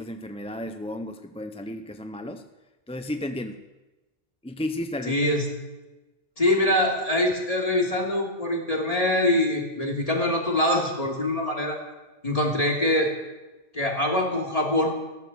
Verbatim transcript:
enfermedades u hongos que pueden salir y que son malos. Entonces sí te entiendo. ¿Y qué hiciste al sí, es, sí, mira, ahí eh, revisando por internet y verificando en otros lados, por decirlo de una manera, encontré que, que agua con jabón